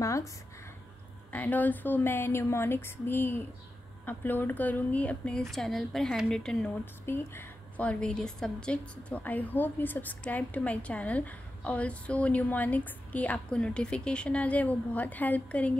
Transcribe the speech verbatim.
Marks. And also मैं mnemonics भी upload करूँगी अपने इस चैनल पर, हैंड रिटन नोट्स भी फॉर वेरियस सब्जेक्ट्स। तो I hope you subscribe to my channel. Also mnemonics की आपको नोटिफिकेशन आ जाए, वो बहुत हेल्प करेंगे